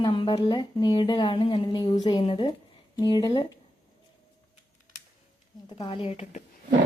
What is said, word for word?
നമ്പറിലെ നീഡിലാണ് ഞാനിതിൽ യൂസ് ചെയ്യുന്നത്. നീഡിൽ അത് കാലിയായിട്ടുണ്ട്.